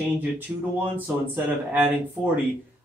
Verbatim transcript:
change it two to one. So instead of adding forty,